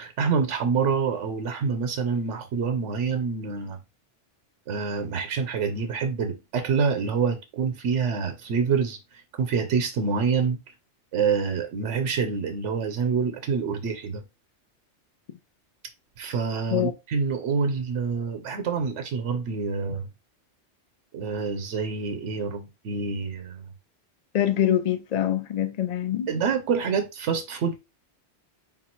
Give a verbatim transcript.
لحمة متحمرة أو لحمة مثلا مع خضار معين. أه ما بحبش الحاجات دي. بحب الأكلة اللي هو تكون فيها فليفرز، يكون فيها تيست معين. أه ما بحبش ال- اللي هو زي ما بيقول الأكل الأرديحي ده. فممكن نقول آه، بحب طبعا الأكل الغربي. آه، آه، زي إيه يا ربي؟ برجر وبيتزا وحاجات كده يعني. ده كل حاجات فاست فود